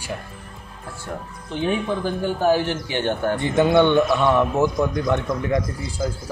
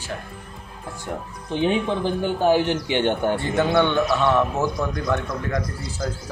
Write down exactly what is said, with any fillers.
अच्छा अच्छा, तो यहीं पर दंगल का आयोजन किया जाता है जी? दंगल, हाँ, बहुत भारी पब्लिक आती थी।